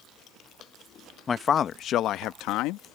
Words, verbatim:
My father, shall I have time?